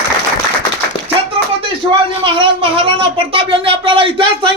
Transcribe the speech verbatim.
छत्रपती शिवाजी महाराज महाराणा प्रताप यांनी आपल्याला इतिहास